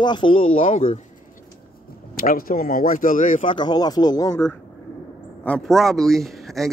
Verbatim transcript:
off a little longer. I was telling my wife the other day, if I could hold off a little longer, I'm probably ain't